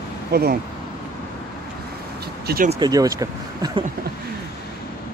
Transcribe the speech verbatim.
Вот он, чеченская девочка.